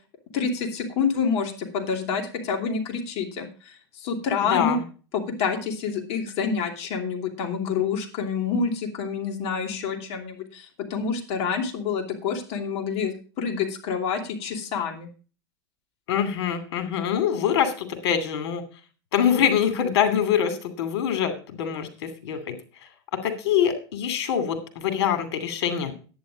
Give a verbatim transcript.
тридцать секунд вы можете подождать, хотя бы не кричите. С утра, Да. ну, попытайтесь из- их занять чем-нибудь, там, игрушками, мультиками, не знаю, еще чем-нибудь. Потому что раньше было такое, что они могли прыгать с кровати часами. Мгм, мгм. Ну, вырастут опять же, ну, к тому времени, когда они вырастут, и вы уже оттуда можете съехать. А какие еще вот варианты решения